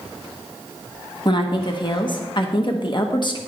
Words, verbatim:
When I think of hills, I think of the upward